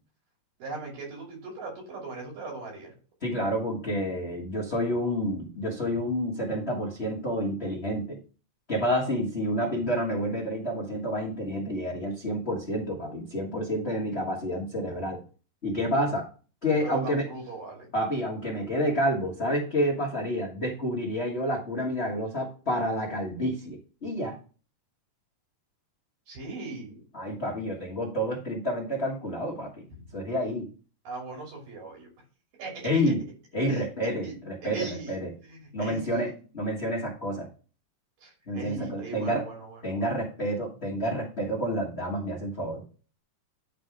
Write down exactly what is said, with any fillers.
Déjame que tú, tú, tú, te la- tú te la tomarías, tú te la tomarías. Sí, claro, porque yo soy un, yo soy un setenta por ciento inteligente. ¿Qué pasa si, si una píldora me vuelve treinta por ciento más inteligente? Llegaría al cien por ciento, papi, cien por ciento de mi capacidad cerebral. ¿Y qué pasa? Que No eres aunque tan me, bruto, vale. papi, aunque me quede calvo, ¿sabes qué pasaría? Descubriría yo la cura milagrosa para la calvicie. Y ya. Sí. Ay, papi, yo tengo todo estrictamente calculado, papi. Eso es de ahí. Ah, bueno, Sofía Hoyo. Ey, ey, respete, respete, Ey, respete. No ey, mencione, no mencione esas cosas. No mencione esas ey, cosas. ey, bueno, Tenga, bueno, bueno. tenga respeto, tenga respeto con las damas, me hacen favor.